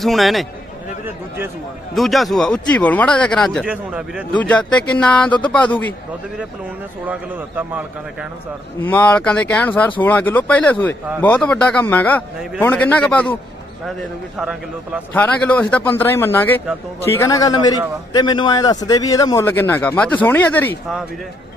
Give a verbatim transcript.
ਸੂਣਾ ਇਹਨੇ ਵੀਰੇ ਦੂਜੇ ਸੂਆ ਦੂਜਾ ਸੂਆ ਉੱਚੀ ਬੋਲ ਮਾੜਾ ਜਿਹਾ ਕਰਾਂ ਅੱਜ ਦੂਜੇ ਸੂਣਾ ਵੀਰੇ ਦੂਜਾ ਤੇ ਕਿੰਨਾ ਦੁੱਧ ਪਾ ਦੂਗੀ ਦੁੱਧ ਵੀਰੇ ਪਲੂਣ ਨੇ ਸੋਲਾਂ ਕਿਲੋ ਦਿੱਤਾ ਮਾਲਕਾਂ ਦੇ ਕਹਿਣ ਅਨੁਸਾਰ ਮਾਲਕਾਂ ਦੇ ਕਹਿਣ ਅਨੁਸਾਰ ਸੋਲਾਂ ਕਿਲੋ ਪਹਿਲੇ ਸੂਏ ਬਹੁਤ ਵੱਡਾ ਕੰਮ ਹੈਗਾ ਹੁਣ ਕਿੰਨਾ ਕੁ ਪਾ ਦੂ ਮੈਂ ਦੇ ਦੂੰਗੀ ਅਠਾਰਾਂ ਕਿਲੋ ਪਲੱਸ ਅਠਾਰਾਂ ਕਿਲੋ ਅਸੀਂ ਤਾਂ ਪੰਦਰਾਂ ਹੀ ਮੰਨਾਂਗੇ ਠੀਕ ਹੈ ਨਾ ਗੱਲ ਮੇਰੀ ਤੇ ਮੈਨੂੰ ਐਂ ਦੱਸ ਦੇ ਵੀ ਇਹਦਾ ਮੁੱਲ ਕਿੰਨਾ ਹੈਗਾ ਮੱਝ ਸੋਹਣੀ ਹੈ ਤੇਰੀ ਹਾਂ ਵੀਰੇ